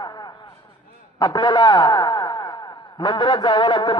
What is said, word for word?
आपल्याला मंदिरात जावं लागतं.